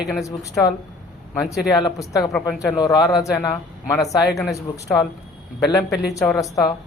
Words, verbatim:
Ganesh book stall Mancherial పుస్తక ప్రపంచంలో రారాజైన మన సాయి గణేష్ బుక్ స్టాల్ బెల్లంపల్లి చౌరస్తా